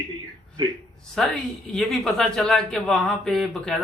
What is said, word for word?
sir ये भी पता चला कि वहाँ पे बकायदा